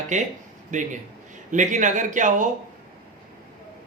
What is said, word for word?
के देंगे। लेकिन अगर क्या हो